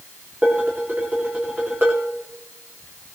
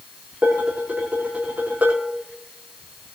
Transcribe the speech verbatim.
(no speech)